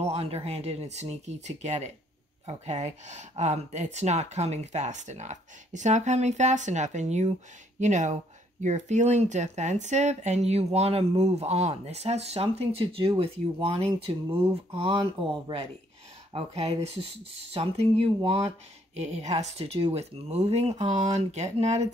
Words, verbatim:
underhanded and sneaky to get it. Okay, um, it's not coming fast enough. It's not coming fast enough, and you, you know, you're feeling defensive and you want to move on. This has something to do with you wanting to move on already. Okay, this is something you want. It has to do with moving on, getting out of